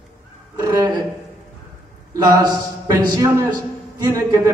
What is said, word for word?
Eh, las pensiones tienen que